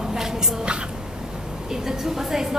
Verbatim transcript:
Practical. If the two person is not